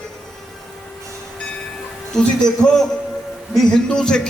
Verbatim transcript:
ਤੁਸੀਂ ਦੇਖੋ ਵੀ ਹਿੰਦੂ ਸਿੱਖ